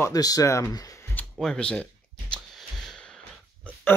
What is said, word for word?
This um where is it